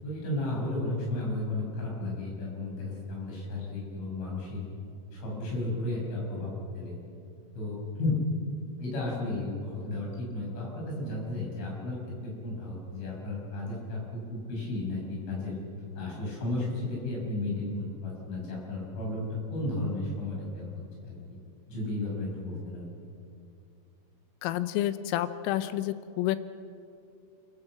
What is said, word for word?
তো এটা না হলে অনেক সময় আমাদের অনেক খারাপ লাগে এটা এবং দেখা যাচ্ছে যে আমাদের শারীরিক এবং মানসিক সব বিষয়ের উপরে একটা প্রভাব ফেলে। তো এটা আসলেই হতে দেওয়া ঠিক নয়। তো আপনার কাছে জানতে চাই যে আপনার ক্ষেত্রে কোনটা হচ্ছে যে আপনার কাজের চাপ কি খুব বেশি নাকি কাজের আসলে সময়সূচিটাকে আপনি মেইনটেইন করতে পারছেন না যে আপনার প্রবলেমটা কোন ধরনের সময়টাতে হচ্ছে আরকি? যদি এই ব্যাপারে একটু বলতেন আরকি। কাজের চাপটা আসলে যে খুব এক